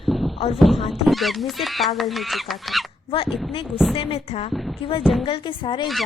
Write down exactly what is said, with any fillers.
और वो हाथी गर्मी से पागल हो चुका था। वह इतने गुस्से में था कि वह जंगल के सारे